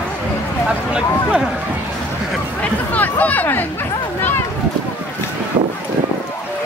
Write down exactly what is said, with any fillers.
Where's the fight? Simon! Where's the fight?